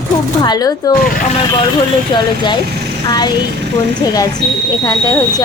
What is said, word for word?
খুব ভালো। তো আমার বর বললো চলো যাই, আর এই পৌঁছে গেছি। এখানটায় হচ্ছে